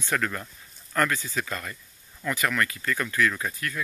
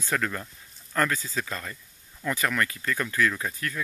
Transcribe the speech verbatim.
salle de bain, un W C séparé, entièrement équipé comme tous les locatifs.